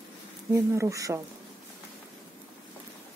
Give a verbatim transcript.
не нарушал.